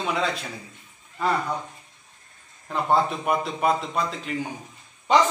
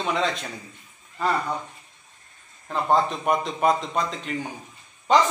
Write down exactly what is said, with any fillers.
மணி நேரம் ஆச்சு எனக்கு. ஆ நான் பார்த்து பார்த்து பார்த்து பார்த்து க்ளீன் பண்ணுவோம்.